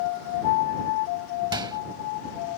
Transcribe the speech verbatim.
(no speech)